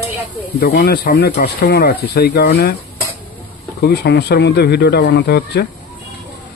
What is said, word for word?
দোকানের সামনে কাস্টমার আছে, সেই কারণে খুবই সমস্যার মধ্যে ভিডিওটা বানাতে হচ্ছে।